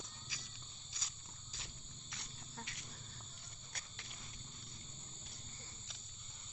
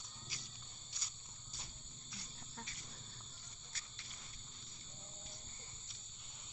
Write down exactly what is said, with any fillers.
(no speech)